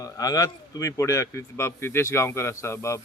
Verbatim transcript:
हांगाच तुमी पळयात बाब प्रितेश गांवकर आसा, बाब